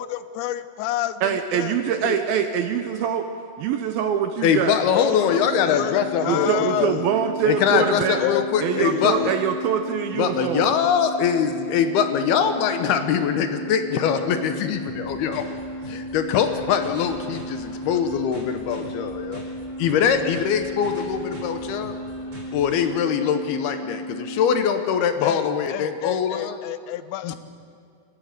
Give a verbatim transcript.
Hey, and you just, hey, hey, and you just hold, you just hold what you hey, got. Hey, Butler, hold on, y'all gotta address that. With your, with your bum hey, can I address that real quick? Hey, hey Butler, hey, your tortilla, Butler, y'all is, hey, Butler, y'all might not be what niggas think y'all niggas even though, y'all. The Colts might low key just expose a little bit about y'all, y'all. Either that, either they exposed a little bit about y'all, or they really low key like that. Because if Shorty don't throw that ball away at that goal line.